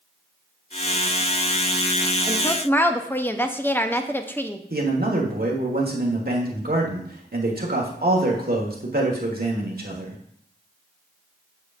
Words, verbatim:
Until tomorrow before you investigate our method of treating. He and another boy were once in an abandoned garden, and they took off all their clothes the better to examine each other.